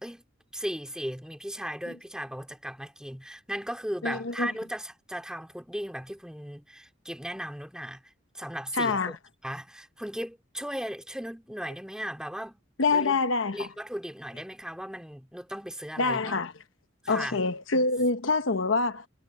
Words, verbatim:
เอ้ยสี่สี่มีพี่ชายด้วยพี่ชายบอกว่าจะกลับมากินงั้นก็คืออืแบบถ้านุชจะมจะทำพุดดิ้งแบบที่คุณกิฟแนะนำนุชน่ะสำหรับค่สี่คนนะะคะคุณกิฟช่วยช่วยนุชหน่อยได้ไหมอ่ะแบบว่าได้ลิสต์ได้ได้ลิสค่ะต์วัตถุดิบหน่อยได้ไหมคะว่ามันนุชต้องไปซื้ออะไรได้บ้างค่ะโอค่ะเคคือถ้าสมมติว่า